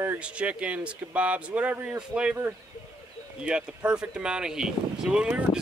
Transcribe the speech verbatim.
burgers, chickens, kebabs, whatever your flavor, you got the perfect amount of heat. So when we were